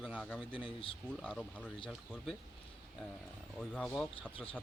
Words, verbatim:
এবং আগামী দিনে এই স্কুল আরও ভালো রেজাল্ট করবে। অভিভাবক, ছাত্রছাত্রী